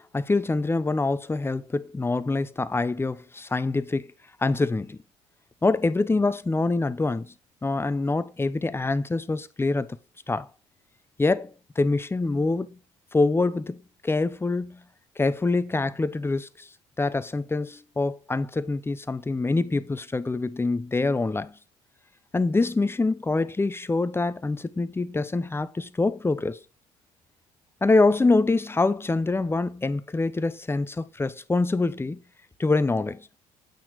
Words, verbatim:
I feel Chandrayaan one also helped normalize the idea of scientific uncertainty. Not everything was known in advance, no, and not every answer was clear at the start. Yet the mission moved forward with the careful, carefully calculated risks. That acceptance of uncertainty is something many people struggle with in their own lives. And this mission quietly showed that uncertainty doesn't have to stop progress. And I also noticed how Chandrayaan one encouraged a sense of responsibility toward knowledge.